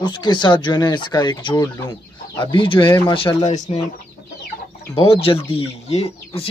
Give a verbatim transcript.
उसके साथ जो है ना इसका एक जोड़ लूँ। अभी जो है माशाल्लाह इसने बहुत जल्दी ये इसी